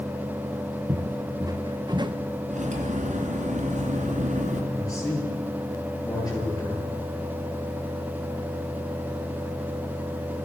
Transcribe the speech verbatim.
See, watch over her.